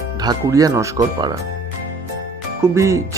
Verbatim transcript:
ঢাকুরিয়া নস্কর পাড়া। খুবই